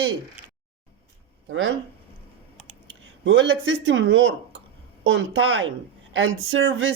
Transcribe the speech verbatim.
تمام. بيقول لك system work on time and service